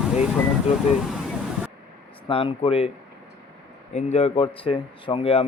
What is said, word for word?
এই সমুদ্রতে স্নান করে এনজয় করছে, সঙ্গে আমি